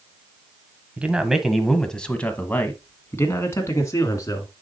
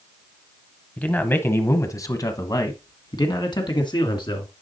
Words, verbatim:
He did not make any movement to switch out the light. He did not attempt to conceal himself.